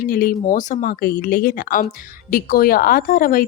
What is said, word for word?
நிலை மோசமாக இல்லை என டிக்கோயா ஆதார வைத்திய